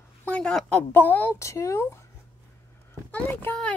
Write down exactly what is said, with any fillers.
I got a ball too. Oh my god.